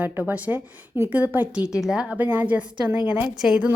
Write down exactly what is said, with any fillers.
കേട്ടോ. പക്ഷേ എനിക്കിത് പറ്റിയിട്ടില്ല. അപ്പോൾ ഞാൻ ജസ്റ്റ് ഒന്ന് ഇങ്ങനെ ചെയ്ത്